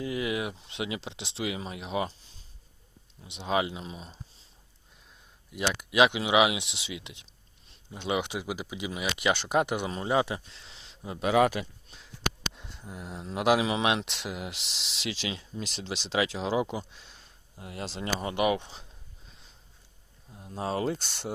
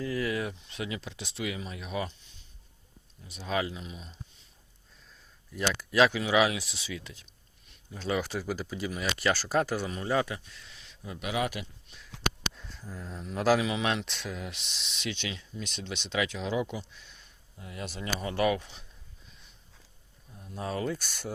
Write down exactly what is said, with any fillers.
І сьогодні протестуємо його в загальному, як, як він у реальності світить. Можливо, хтось буде подібно, як я, шукати, замовляти, вибирати. На даний момент, січень місяць двадцять третього року, я за нього дав на о ел ікс